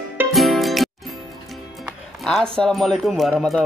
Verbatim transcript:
Assalamualaikum warahmatullahi